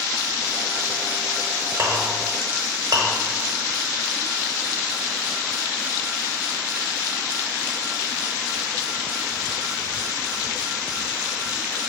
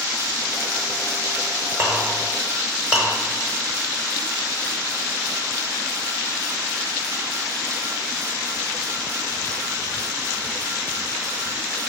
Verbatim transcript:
(no speech)